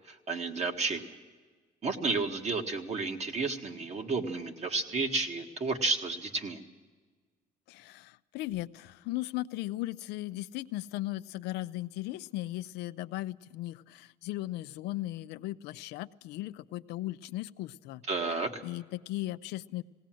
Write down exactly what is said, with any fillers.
а не для общения. Можно ли вот сделать их более интересными и удобными для встреч и творчества с детьми? Привет. Ну смотри, улицы действительно становятся гораздо интереснее, если добавить в них зеленые зоны, игровые площадки или какое-то уличное искусство. Так. И такие общественные